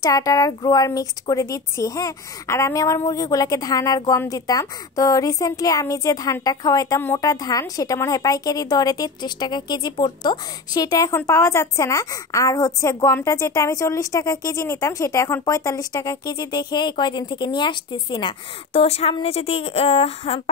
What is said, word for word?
Starter আর grower mixed করে দিচ্ছি। হ্যাঁ, আর আমি আমার মুরগিগুলোকে ধান আর গম দিতাম। তো রিসেন্টলি আমি যে ধানটা খাওয়াইতাম মোটা ধান, সেটা মনে হয় পাইকারি দরে তেত্রিশ টাকা কেজি পড়তো, সেটা এখন পাওয়া যাচ্ছে না। আর হচ্ছে গমটা যেটা আমি চল্লিশ টাকা কেজি নিতাম, সেটা এখন পঁয়তাল্লিশ টাকা কেজি দেখে এই কয়দিন থেকে নিয়ে আসতেছি না। তো সামনে যদি